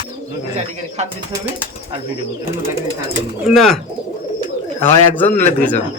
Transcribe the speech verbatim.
না হয় একজন নাহলে দুইজন।